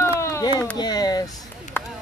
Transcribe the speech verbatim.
Yes, yes.